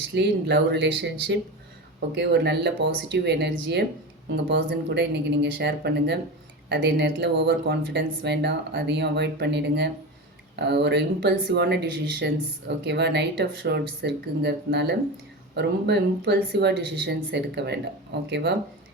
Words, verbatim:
especially in love relationship. Okay, ஒரு நல்ல positive எனர்ஜியை உங்கள் பர்சன் கூட இன்றைக்கி நீங்கள் ஷேர் பண்ணுங்கள். அதே நேரத்தில் ஓவர் கான்ஃபிடென்ஸ் வேண்டாம், அதையும் அவாய்ட் பண்ணிவிடுங்க. ஒரு இம்பல்சிவான டிசிஷன்ஸ், ஓகேவா, நைட் ஆஃப் ஷோர்ட்ஸ் இருக்குங்கிறதுனால ரொம்ப இம்பல்சிவாக டிசிஷன்ஸ் எடுக்க வேண்டாம், ஓகேவா.